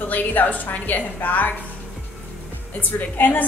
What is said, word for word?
The lady that was trying to get him back, it's ridiculous. And then